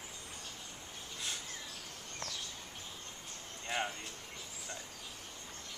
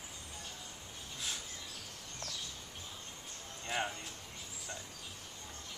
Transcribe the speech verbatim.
Yeah, dude.